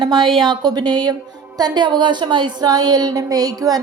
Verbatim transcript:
യാക്കോബിനെയും തന്റെ അവകാശമായ ഇസ്രായേലിനെ മേയ്ക്കുവാൻ